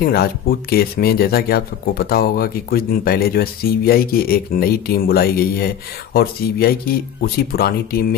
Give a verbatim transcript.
Singh Rajput case में जैसा कि आप सबको पता होगा कि कुछ दिन पहले जो है सीबीआई की एक नई टीम बुलाई गई है और सीबीआई की उसी पुरानी टीम में